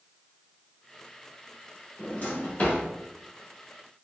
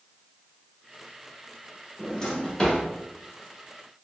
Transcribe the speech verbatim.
(no speech)